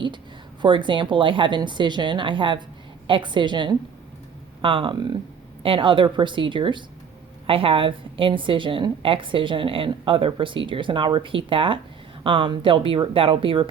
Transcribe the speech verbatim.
For example, I have incision, I have excision, um, and other procedures. I have incision, excision, and other procedures, and I'll repeat that. Um, they'll be that'll be repeated